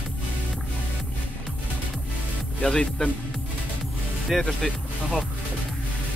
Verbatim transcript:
Ja sitten tietysti, oho,